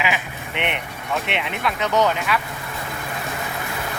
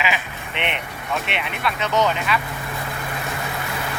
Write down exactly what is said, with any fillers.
นี่โอเคอันนี้ฝั่งเทอร์โบนะครับ